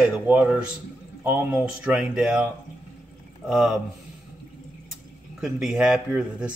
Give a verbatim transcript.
The water's almost drained out. Um, couldn't be happier that this